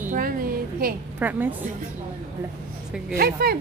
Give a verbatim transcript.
Promise. Hey. Promise? Sige. High five!